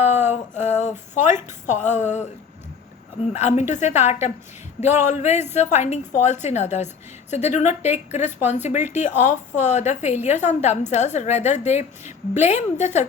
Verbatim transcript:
uh, uh, fault for, uh, I mean to say that uh, they are always uh, finding faults in others. So they do not take responsibility of uh, the failures on themselves. Rather, they blame the circumstances